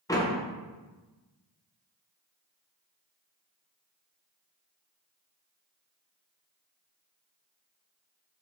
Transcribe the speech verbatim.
(no speech)